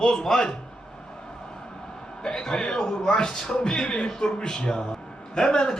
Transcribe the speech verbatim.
Bozma haydi. Pedri. Ay çok büyük durmuş ya. Hemen